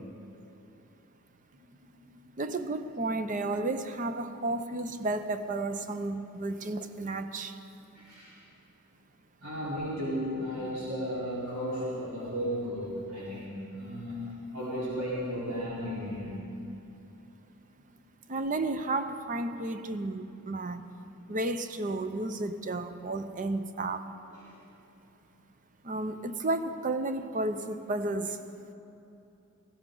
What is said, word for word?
That's a good point. I always have a half-used bell pepper or some wilting spinach. Ah, me too. Uh, it's a cause for the home cook, I think. Uh, always praying for the happy medium. And then you have to find creative ma- ways to use it. Uh, all ends up. Um, it's like a culinary puzzle, puzzles.